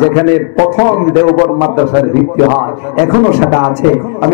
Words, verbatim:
যেখানে প্রথম দেওবন্দ মাদ্রাসার ভিত্তি হয়, এখনো সেটা আছে।